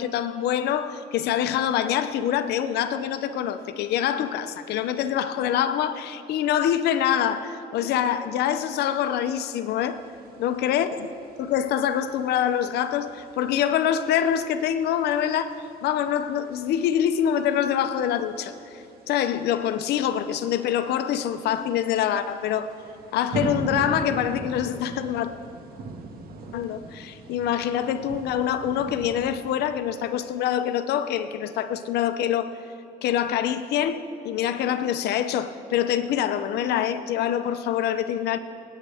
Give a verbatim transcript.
tan bueno que se ha dejado bañar. Figúrate, un gato que no te conoce, que llega a tu casa, que lo metes debajo del agua y no dice nada. O sea, ya eso es algo rarísimo, ¿eh? ¿No crees? Tú que estás acostumbrada a los gatos. Porque yo con los perros que tengo, Manuela, vamos, no, no, es dificilísimo meterlos debajo de la ducha. ¿Sabes? Lo consigo porque son de pelo corto y son fáciles de lavar, pero hacen un drama que parece que los están matando. Imagínate tú una, una, uno que viene de fuera, que no está acostumbrado a que lo toquen, que no está acostumbrado a que lo, que lo acaricien, y mira qué rápido se ha hecho. Pero ten cuidado, Manuela, ¿eh? Llévalo por favor al veterinario.